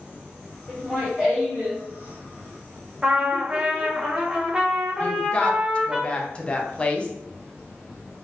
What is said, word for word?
It's my anus. You've got to go back to that place.